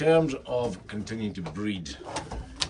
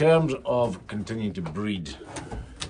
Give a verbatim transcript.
In terms of continuing to breed,